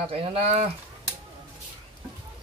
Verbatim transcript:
Kain na na.